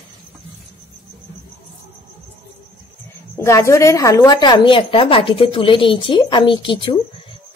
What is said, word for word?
গাজরের হালুয়াটা আমি একটা বাটিতে তুলে নিয়েছি। আমি কিছু